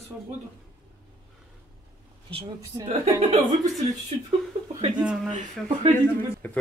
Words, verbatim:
Свободу. Выпустили. Да. Выпустили чуть-чуть походить. Да, надо все походить.